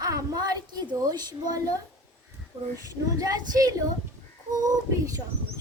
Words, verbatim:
আমার কি দোষ বলো? প্রশ্ন যা ছিল খুবই সহজ।